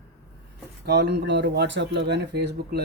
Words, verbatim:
కావాలనుకున్న వారు వాట్సాప్లో కానీ ఫేస్బుక్లో